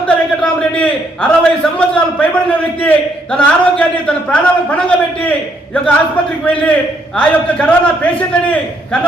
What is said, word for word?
వెంకటరామరెడ్డి అరవై సంవత్సరాలు పైబడిన వ్యక్తి తన ఆరోగ్యాన్ని తన ప్రాణాలను పణంగా పెట్టి ఈ యొక్క ఆసుపత్రికి వెళ్లి ఆ యొక్క కరోనా పేషెంట్ అని